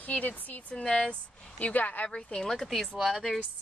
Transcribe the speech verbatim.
heated seats in this. You got everything. Look at these leather seats.